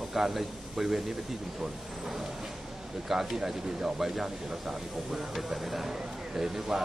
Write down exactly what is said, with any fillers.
การในบริเวณนี้เป็นที่ชุมชนโดยการที่นายทะเบียนจะออกใบอนุญาตในเขตรักษาที่คงเป็นไปไม่ได้แต่เห็นได้ว่า